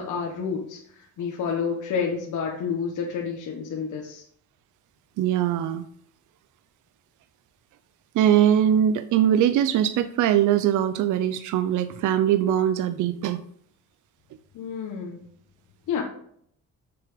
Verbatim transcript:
our roots. We follow trends but lose the traditions in this. Yeah. And in villages, respect for elders is also very strong. Like family bonds are deeper. Hmm. Yeah.